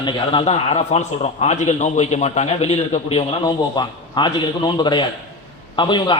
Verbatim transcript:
அன்னைக்கு அதனால தான் அரஃபான்னு சொல்கிறோம். ஆஜிகள் நோன்பு வைக்க மாட்டாங்க, வெளியில் இருக்கக்கூடியவங்களாம் நோன்பு வைப்பாங்க, ஆஜிகளுக்கு நோன்பு கிடையாது. அப்போ இவங்க